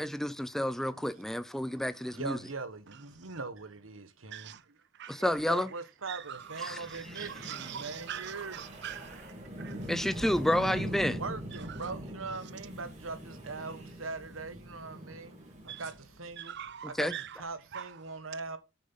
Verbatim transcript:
Introduce themselves real quick, man, before we get back to this Yo, music. Yellow, you know what it is, King. What's up, Yellow? What's poppin', fam? I've been missing you, man. Miss you too, bro. How you been? Working, bro. You know what I mean? About to drop this album Saturday. You know what I mean? I got the single. Okay. I got the top single on the album.